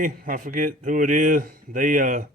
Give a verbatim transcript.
I forget who it is. They uh